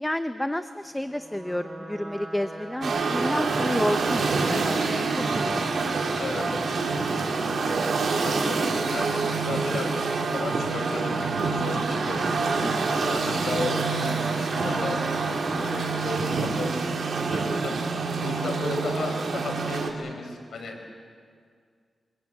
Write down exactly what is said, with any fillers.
Yani, ben aslında şeyi de seviyorum, yürümeli, gezmeli ama bundan sonra yorgun hissetmeye başladım. Çok uykusam da oluyorum. Böyle daha rahat diyebileceğimiz, hani